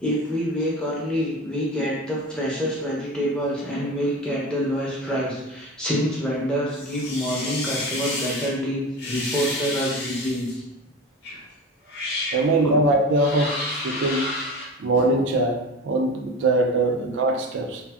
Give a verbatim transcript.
If we wake early, we get the freshest vegetables and milk at the lowest price, since vendors give morning customer better deals before the rush begins. I mean, the idea of sipping morning chai on that uh, ghat steps.